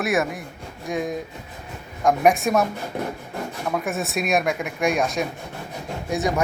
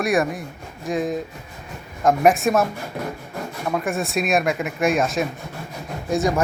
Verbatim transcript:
বলি আমি যে ম্যাক্সিমাম আমার কাছে সিনিয়র মেকানিকরাই আসেন এই যে